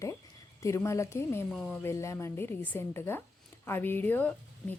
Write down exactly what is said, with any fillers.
తిరుమలకి మేము వెళ్ళామండి రీసెంట్గా. ఆ వీడియో మీ